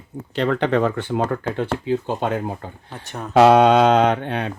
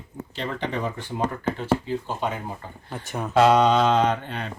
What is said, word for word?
কেবলটা ব্যবহার করছে। মোটরটা এটা হচ্ছে পিওর কপারের মোটর। আচ্ছা। আর